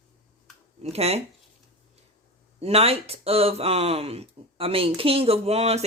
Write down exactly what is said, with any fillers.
Okay. Knight of, um, I mean, King of Wands.